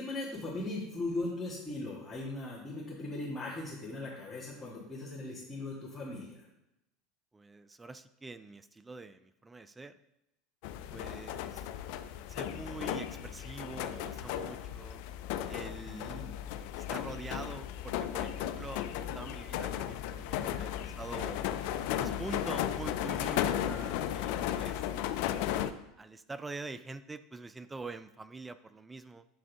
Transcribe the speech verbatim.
qué manera tu familia influyó en tu estilo? Hay una, dime qué primera imagen se te viene a la cabeza cuando piensas en el estilo de tu familia. Pues, ahora sí que en mi estilo de mi forma de ser, pues, ser muy expresivo, me gusta mucho el estar rodeado, porque, por ejemplo, toda mi vida he pasado, pues, junto, muy, muy, muy, y, pues, al estar rodeado de gente, pues, me siento en familia por lo mismo.